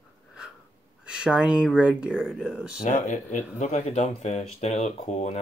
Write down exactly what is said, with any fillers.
Shiny red Gyarados. No, it, it looked like a dumb fish, then it looked cool, and